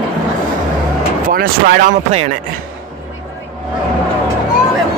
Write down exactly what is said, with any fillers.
Funnest ride on the planet.